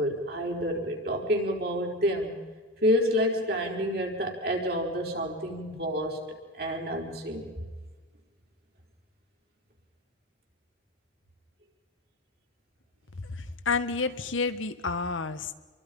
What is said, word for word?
either way. Talking about them feels like standing at the edge of the something vast and unseen. And yet here we are,